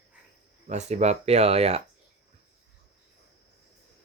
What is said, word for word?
Pasti bapil ya.